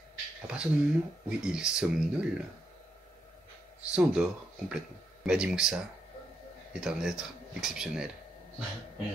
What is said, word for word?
À partir du moment où il somnole, s'endort complètement. Mehdi Moussa est un être exceptionnel.